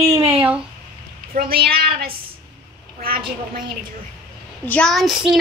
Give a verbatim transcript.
Email from the anonymous Rajiv manager. John Cena.